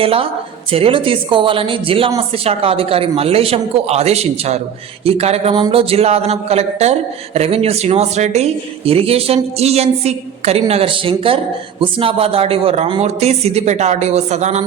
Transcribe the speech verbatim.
చర్యలు తీసుకోవాలని జిల్లా మత్స్యశాఖ అధికారి మల్లేశంకు ఆదేశించారు. ఈ కార్యక్రమంలో జిల్లా అదనపు collector revenue Srinivasa Reddy, irrigation ENC Karimnagar Shankar, Husnabad RDO Rammurthy, Siddipet RDO Sadanand